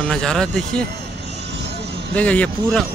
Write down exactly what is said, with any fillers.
नज़ारा देखिए, देखिए ये पूरा